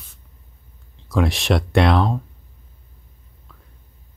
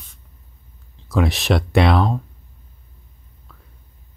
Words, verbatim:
You're going to shut down